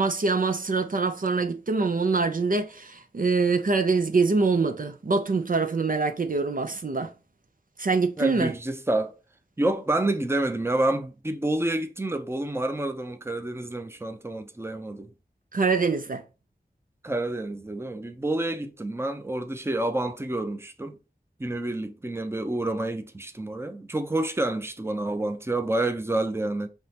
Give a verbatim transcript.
Amasya, Amasra taraflarına gittim ama onun haricinde e, Karadeniz gezim olmadı. Batum tarafını merak ediyorum aslında. Sen gittin Yani mi? Gürcistan. Yok ben de gidemedim ya. Ben bir Bolu'ya gittim de Bolu Marmara'da mı Karadeniz'de mi şu an tam hatırlayamadım. Karadeniz'de. Karadeniz'de değil mi? Bir Bolu'ya gittim ben. Orada şey Abant'ı görmüştüm. Günübirlik bir nebe uğramaya gitmiştim oraya. Çok hoş gelmişti bana Abant ya. Baya güzeldi yani.